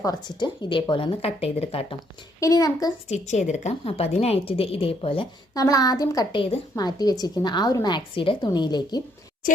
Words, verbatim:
കുറച്ചിട്ട് ഇതേപോലെ ഒന്ന് കട്ട് ചെയ്തെടുക്കാം കേട്ടോ. ഇനി നമുക്ക് സ്റ്റിച്ച് ചെയ്തെടുക്കാം. അപ്പോൾ അതിനായിട്ട് ഇത് ഇതേപോലെ നമ്മൾ ആദ്യം കട്ട് ചെയ്ത് മാറ്റി വെച്ചിരിക്കുന്ന ആ ഒരു മാക്സിയുടെ തുണിയിലേക്ക്